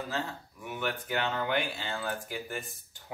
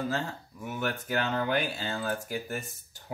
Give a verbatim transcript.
than that, let's get on our way and let's get this